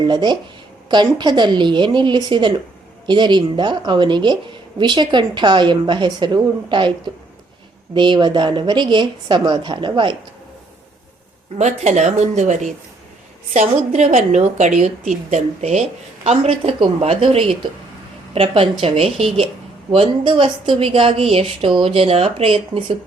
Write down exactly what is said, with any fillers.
ಅಲ್ಲದೆ ಕಂಠದಲ್ಲಿಯೇ ನಿಲ್ಲಿಸಿದನು. ಇದರಿಂದ ಅವನಿಗೆ ವಿಷಕಂಠ ಎಂಬ ಹೆಸರು ಉಂಟಾಯಿತು. ದೇವದಾನವರಿಗೆ ಸಮಾಧಾನವಾಯಿತು. ಮಥನ ಮುಂದುವರಿಯಿತು. ಸಮುದ್ರವನ್ನು ಕಡಿಯುತ್ತಿದ್ದಂತೆ ಅಮೃತಕುಂಭ ದೊರೆಯಿತು. ಪ್ರಪಂಚವೇ ಹೀಗೆ. ಒಂದು ವಸ್ತುವಿಗಾಗಿ ಎಷ್ಟೋ ಜನ ಪ್ರಯತ್ನಿಸುತ್ತಾರೆ.